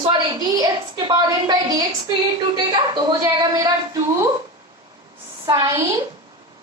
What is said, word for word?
sorry D x के power N by D x पे ये टूटेगा तो हो जाएगा मेरा टू साइन